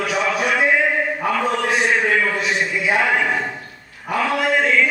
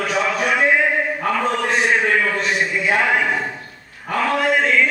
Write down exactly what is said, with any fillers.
আমরা দেশের প্রেম দেশে থেকে যাই। আমাদের